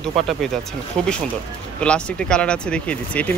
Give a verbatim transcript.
দোপাট্টা পেয়ে যাচ্ছেন, খুবই সুন্দর। তো লাস্ট একটি কালার আছে, দেখিয়ে দিচ্ছি। এটি